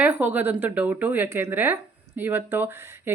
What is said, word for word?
ಹೋಗೋದಂತೂ doubt. ಯಾಕೆಂದರೆ ಇವತ್ತು